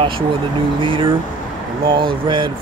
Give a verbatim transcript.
Joshua, the new leader, the law of red.